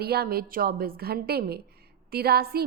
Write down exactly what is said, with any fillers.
में चौबीस घंटे में तिरासी